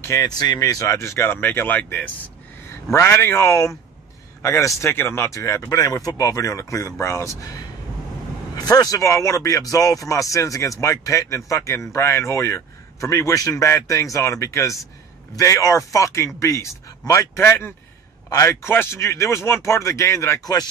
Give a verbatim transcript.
Can't see me, so I just got to make it like this. I'm riding home. I got a stick and I'm not too happy. But anyway, football video on the Cleveland Browns. First of all, I want to be absolved from my sins against Mike Pettine and fucking Brian Hoyer for me wishing bad things on him because they are fucking beasts. Mike Pettine, I questioned you. There was one part of the game that I questioned.